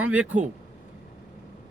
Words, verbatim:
ਵੇਖੋ